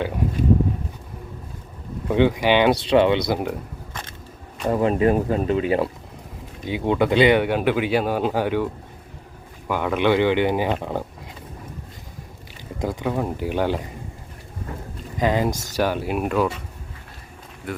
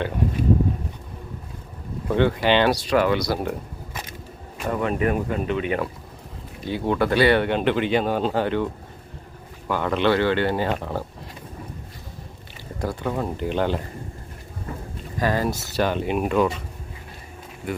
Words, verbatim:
ഒരു Hans travels ഉണ്ട്, ആ വണ്ടി നമുക്ക് കണ്ടുപിടിക്കണം. ഈ കൂട്ടത്തിൽ അത് കണ്ടുപിടിക്കുക എന്ന് പറഞ്ഞാൽ ഒരു പാടുള്ള പരിപാടി തന്നെയാണ്. എത്ര എത്ര വണ്ടികളല്ലേ. ഹാൻസ് ചാൽ ഇൻഡോർ, ഇത്